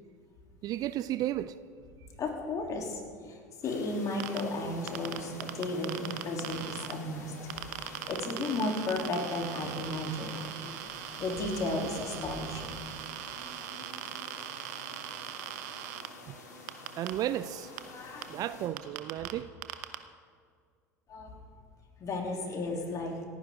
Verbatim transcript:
Did you get to see David? Of course, seeing Michelangelo's David in person is a must. It's even more perfect than I imagined. The detail is astonishing. And Venice. That sounds romantic. Venice is like